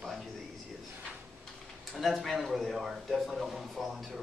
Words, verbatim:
find you the easiest. And that's mainly where they are. Definitely don't want to fall into a